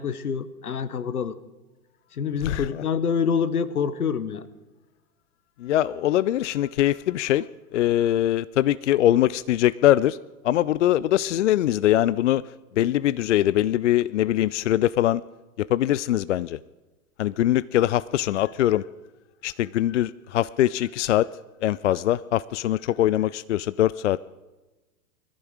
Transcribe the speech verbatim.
yaklaşıyor. Hemen kapatalım. Şimdi bizim çocuklar da öyle olur diye korkuyorum ya. Ya olabilir, şimdi keyifli bir şey. Ee, tabii ki olmak isteyeceklerdir. Ama burada bu da sizin elinizde. Yani bunu belli bir düzeyde, belli bir ne bileyim sürede falan yapabilirsiniz bence. Hani günlük ya da hafta sonu atıyorum. İşte gündüz hafta içi iki saat en fazla. Hafta sonu çok oynamak istiyorsa dört saat